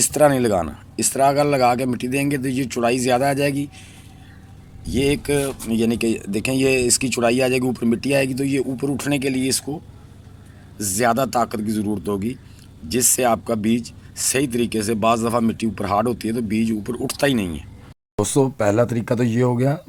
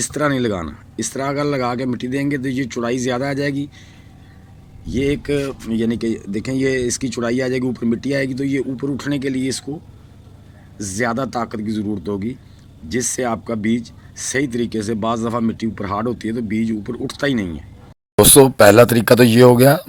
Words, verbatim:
इस तरह नहीं लगाना। इस तरह अगर लगा के मिट्टी देंगे तो ये चौड़ाई ज़्यादा आ जाएगी। ये एक यानी कि देखें ये इसकी चौड़ाई आ जाएगी, ऊपर मिट्टी आएगी, तो ये ऊपर उठने के लिए इसको ज़्यादा ताकत की ज़रूरत होगी, जिससे आपका बीज सही तरीके से, बाज़ दफ़ा मिट्टी ऊपर हार्ड होती है तो बीज ऊपर उठता ही नहीं है। दोस्तों पहला तरीका तो ये हो गया,